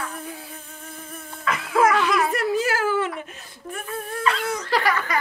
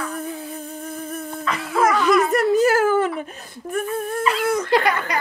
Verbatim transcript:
He's immune.